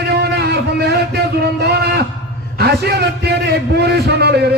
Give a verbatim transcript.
Así a la tiene, por eso no le